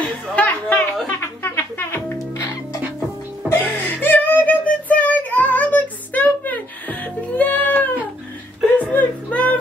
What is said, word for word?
I got the tag out. I look stupid. No, this looks bad.